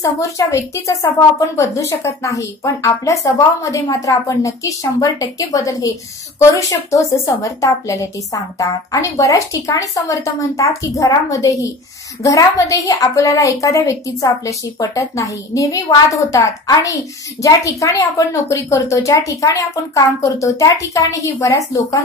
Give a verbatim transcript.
समोरच्या व्यक्तीचा स्वभाव आपण बदलू शकत नाही, पण आपल्या स्वभावामध्ये मात्र आपण नक्कीच शंभर टक्के बदल हे करू शकतो असं समर्थ आपल्याला ते सांगतात. आणि बऱ्याच ठिकाणी समर्थ म्हणतात की घरामध्येही घरामध्येही आपल्याला एखाद्या व्यक्तीचं आपल्याशी पटत नाही, नेहमी वाद होतात. आणि ज्या ठिकाणी आपण नोकरी करतो, ज्या ठिकाणी आपण काम करतो त्या ठिकाणीही बऱ्याच लोकांना